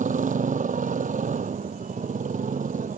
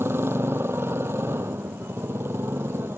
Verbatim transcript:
(no speech)